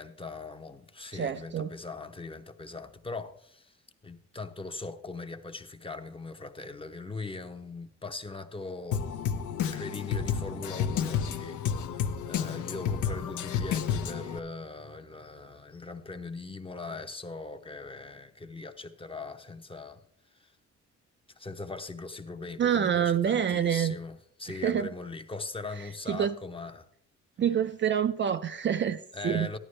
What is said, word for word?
diventa, mo- sì, diventa certo. pesante, diventa pesante, però tanto lo so come riappacificarmi con mio fratello, che lui è un appassionato incredibile di Formula uno, quindi eh, gli devo comprare due biglietti per eh, il, il Gran Premio di Imola e so che, che lì accetterà senza, senza farsi grossi problemi perché gli Ah, piace bene. tantissimo. Sì, andremo lì, costeranno un Ti, cos- sacco, ma ti costerà un po', eh, sì. lo